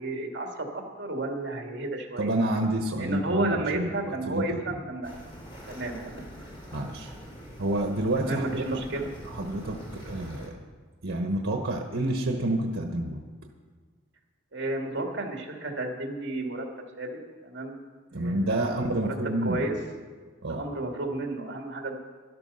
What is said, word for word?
يتعصب اكتر ولا هيهدى طب شويه؟ انا عندي لان سؤال هو لما عشان يفهم لما الوقت هو بيجري. يفهم لما تمام. معلش، هو دلوقتي تمام مفيش حضرتك مشكله. حضرتك آه، يعني متوقع ايه اللي الشركة ممكن تقدمه لك؟ آه، متوقع ان الشركه هتقدم لي مرتب ثابت. تمام. تمام، ده امر آه، مفروغ مرتب منه. كويس. ده اه. امر مفروغ منه، اهم حاجه